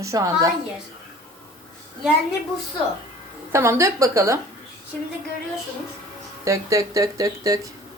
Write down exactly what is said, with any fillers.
Şu anda. Hayır. Yani bu su. Tamam, dök bakalım. Şimdi görüyorsunuz. Dök dök dök dök dök.